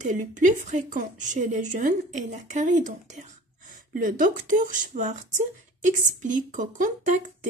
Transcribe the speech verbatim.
le plus fréquent chez les jeunes est la carie dentaire. Le docteur Schwartz explique qu'au contact